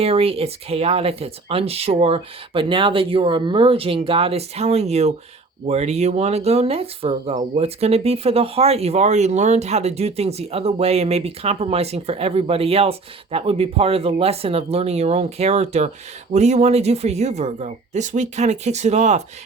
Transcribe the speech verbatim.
scary, it's chaotic, it's unsure. But now that you're emerging, God is telling you, where do you want to go next, Virgo? What's going to be for the heart? You've already learned how to do things the other way and maybe compromising for everybody else. That would be part of the lesson of learning your own character. What do you want to do for you, Virgo? This week kind of kicks it off.